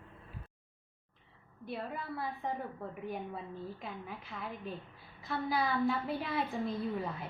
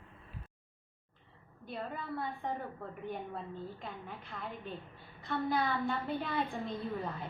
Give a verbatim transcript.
เดี๋ยวเรามาสรุปบทเรียนวันนี้กันนะคะเด็กๆคำนามนับไม่ได้จะมีอยู่หลาย